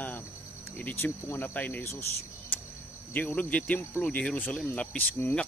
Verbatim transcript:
Idi cimpungan na tayo ni Jesus. Di ulog di templo di Jerusalem napis ngak